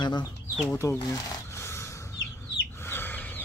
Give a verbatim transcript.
है ना, बहुत हो गई हैं।